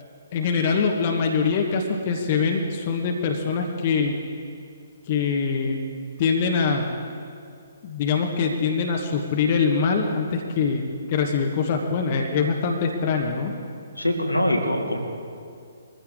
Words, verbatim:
en general lo, la mayoría de casos que se ven son de personas que, que tienden a, digamos que tienden a sufrir el mal antes que, que recibir cosas buenas. Es, es bastante extraño, ¿no? Sí, no,